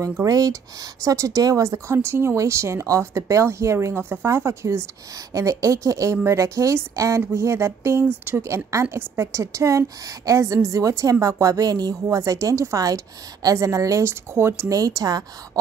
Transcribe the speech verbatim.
Doing great. So today was the continuation of the bail hearing of the five accused in the A K A murder case, and we hear that things took an unexpected turn as Mziwe Themba Gwabeni, who was identified as an alleged coordinator